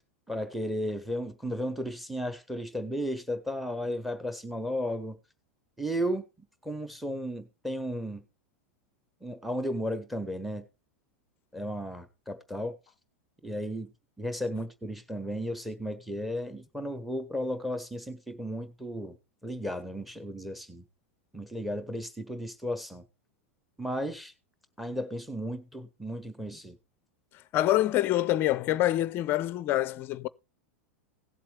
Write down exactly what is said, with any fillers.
para querer ver um, quando vê um turistinha, acha que o turista é besta, tal, aí vai para cima logo. Eu, como sou um, tenho um, um, aonde eu moro aqui também, né? É uma capital, e aí recebe muito turista também, e eu sei como é que é, e quando eu vou para um local assim, eu sempre fico muito ligado, né? Vamos- eu vou dizer assim, muito ligado para esse tipo de situação. Mas ainda penso muito, muito em conhecer. Agora o interior também, ó, porque a Bahia tem vários lugares que você pode.